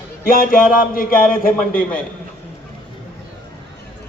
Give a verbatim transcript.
यहाँ जयराम जी कह रहे थे मंडी में